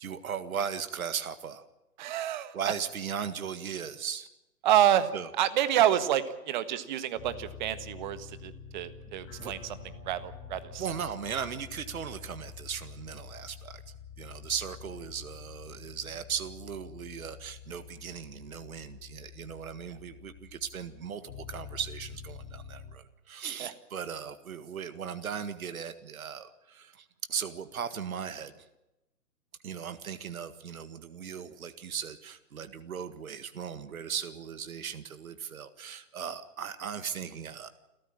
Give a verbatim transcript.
You are wise, grasshopper. Wise beyond your years. Uh, So, I, maybe I was like, you know, just using a bunch of fancy words to to, to to explain something rather rather well, simple. no, man. I mean, you could totally come at this from a mental aspect. You know, the circle is uh is absolutely uh, no beginning and no end. Yeah, you know what I mean? We, we we could spend multiple conversations going down that road. But uh, we, we, what I'm dying to get at, uh, so what popped in my head, you know, I'm thinking of, you know, with the wheel, like you said, led to roadways, Rome, greatest civilization to Lidfell. Uh, I, I'm thinking, uh,